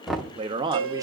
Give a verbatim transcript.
later on. We